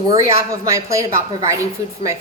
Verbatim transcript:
worry off of my plate about providing food for my